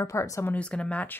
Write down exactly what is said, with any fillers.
apart someone who's going to match